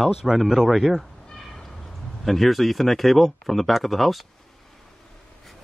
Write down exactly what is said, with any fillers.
House right in the middle right here. And here's the Ethernet cable from the back of the house.